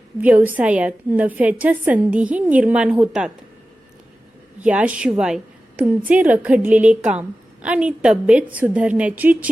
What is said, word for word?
व्यवसायात नफ्याच्या संधीही निर्माण होतात. याशिवाय तुमचे रखडलेले काम आणि तब्येत सुधारण्याची